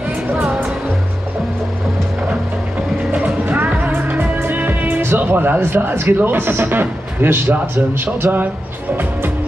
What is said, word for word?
So, Freunde, alles klar, es geht los. Wir starten. Showtime.